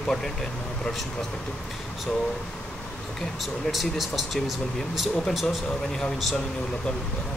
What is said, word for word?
important in uh, production perspective. So okay, so let's see this first JVisual V M. This is open source. Uh, when you have installed in your local uh,